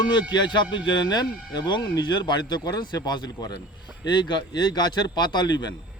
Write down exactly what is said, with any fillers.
কী আছে আপনি জেনে নেন এবং নিজের বাড়িতে করেন, সে হাসিল করেন। এই এই গাছের পাতা নেবেন,